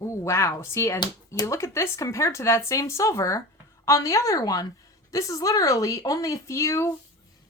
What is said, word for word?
Ooh, wow. See, and you look at this compared to that same silver on the other one. This is literally only a few